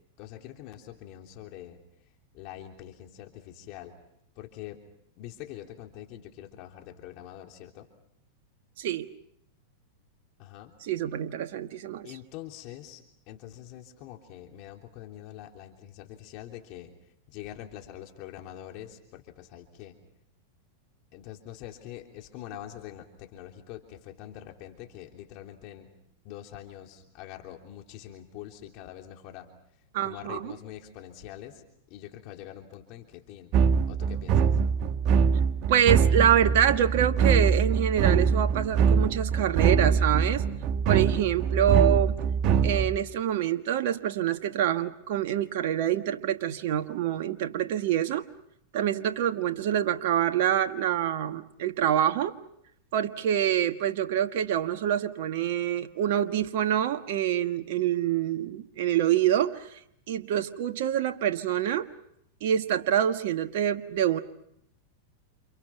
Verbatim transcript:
O sea, quiero que me des tu opinión sobre la inteligencia artificial, porque viste que yo te conté que yo quiero trabajar de programador, ¿cierto? Sí, Ajá. sí, súper interesantísimo Y eso. entonces, entonces es como que me da un poco de miedo la, la inteligencia artificial de que llegue a reemplazar a los programadores, porque pues hay que... Entonces, no sé, es que es como un avance tecno- tecnológico que fue tan de repente que literalmente en dos años agarró muchísimo impulso y cada vez mejora como a Ajá. ritmos muy exponenciales y yo creo que va a llegar un punto en que, tin, ¿o tú qué piensas? Pues la verdad, yo creo que en general eso va a pasar con muchas carreras, ¿sabes? Por ejemplo, en este momento las personas que trabajan con- en mi carrera de interpretación, como intérpretes y eso, también siento que en algún momento se les va a acabar la, la- el trabajo, porque pues yo creo que ya uno solo se pone un audífono en, en en el oído y tú escuchas a la persona y está traduciéndote de una